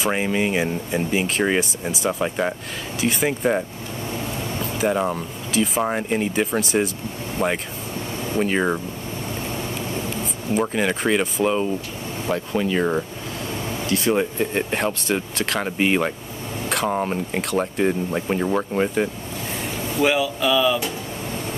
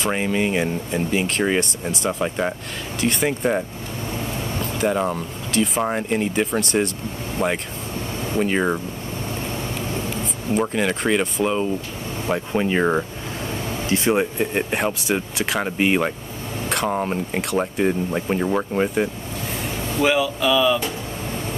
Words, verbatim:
framing and, and being curious and stuff like that. Do you think that, that um, do you find any differences, like when you're working in a creative flow, like when you're, do you feel it, it, it helps to, to kind of be like calm and, and collected, and like when you're working with it? Well, uh,